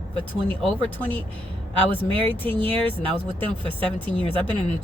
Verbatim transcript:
for twenty over twenty. I was married ten years and I was with them for seventeen years. I've been in a